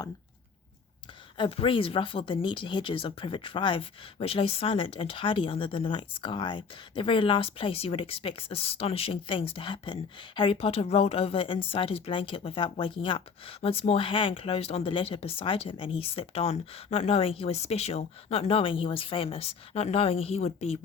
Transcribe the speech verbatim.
A breeze ruffled the neat hedges of Privet Drive, which lay silent and tidy under the night sky, the very last place you would expect astonishing things to happen. Harry Potter rolled over inside his blanket without waking up. Once more hand closed on the letter beside him, and he slept on, not knowing he was special, not knowing he was famous, not knowing he would be